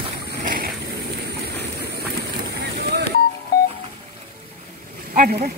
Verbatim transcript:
Aduh,